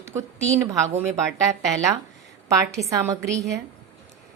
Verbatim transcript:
को तीन भागों में बांटा है। पहला पाठ्य सामग्री है,